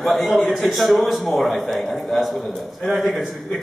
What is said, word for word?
But it, it, it shows more, I think. I think that's what it is. And I think it's...